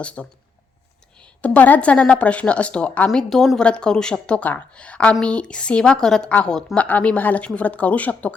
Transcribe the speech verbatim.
असतो. तर बऱ्याच जणांना प्रश्न असतो, आम्ही दोन व्रत करू शकतो का? आम्ही सेवा करत आहोत, मग आम्ही महालक्ष्मी व्रत करू शकतो का?